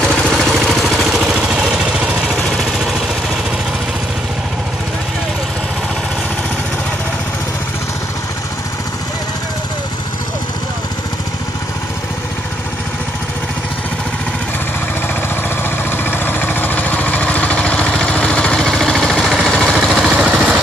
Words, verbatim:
(no speech)